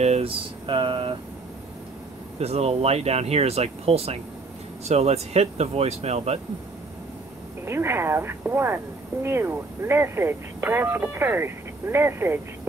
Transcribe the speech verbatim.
is uh, this little light down here is like pulsing. So let's hit the voicemail button. You have one new message. Press first message.